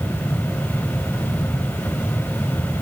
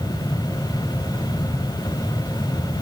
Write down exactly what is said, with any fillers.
(no speech)